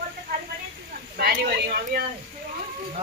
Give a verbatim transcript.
मैं नहीं बनी